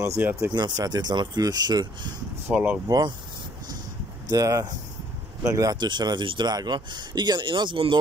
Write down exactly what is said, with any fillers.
Az érték nem feltétlen a külső falakba, de meglehetősen ez is drága. Igen, én azt gondolom,